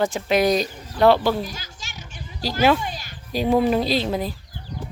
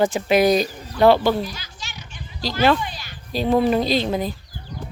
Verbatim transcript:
เราจะไปเลาะเบิ่งอีกเนาะอีกมุมหนึ่งอีกมานี่